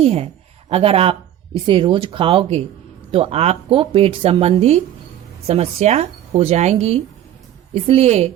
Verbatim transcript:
है। अगर आप इसे रोज खाओगे तो आपको पेट संबंधी समस्या हो जाएंगी। इसलिए